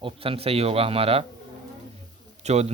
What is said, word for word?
Option सही होगा हमारा चौदह।